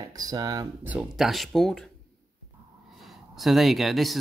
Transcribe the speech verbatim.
Um, sort of dashboard. So there you go. This is